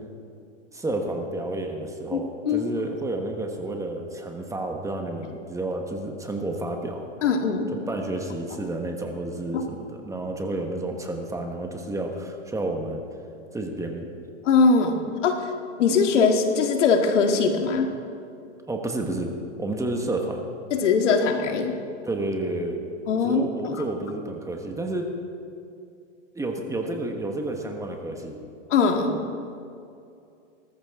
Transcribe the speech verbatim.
社团表演的时候，嗯、就是会有那个所谓的成发，我不知道你们知道，就是成果发表，嗯嗯，就半学期一次的那种或者是什么的，然后就会有那种成发，然后就是要需要我们自己编舞。嗯哦，你是学就是这个科系的吗？哦，不是不是，我们就是社团，就只是社团而已。对对对对，哦，这我不是本科系，但是有有这个有这个相关的科系。嗯。